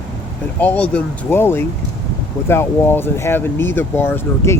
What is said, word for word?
but all of them dwelling without walls and having neither bars nor gates.